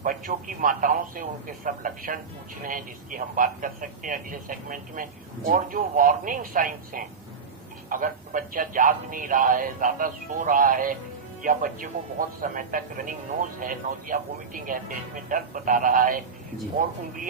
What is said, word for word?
बच्चों की माताओं से उनके सब लक्षण पूछने हैं, जिसकी हम बात कर सकते हैं अगले सेगमेंट में। और जो वार्निंग साइंस हैं, अगर बच्चा जाग नहीं रहा है, ज्यादा सो रहा है, या बच्चे को बहुत समय तक रनिंग नोज है, नोजिया वोमिटिंग है, पेट में दर्द बता रहा है और उंगलियां